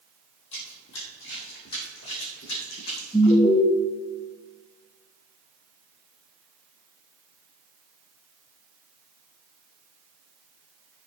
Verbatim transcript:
(no speech)